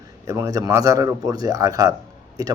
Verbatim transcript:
এবং এই যে মাজারের উপর যে আঘাত, এটা